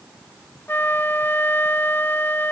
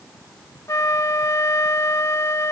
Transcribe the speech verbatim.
(no speech)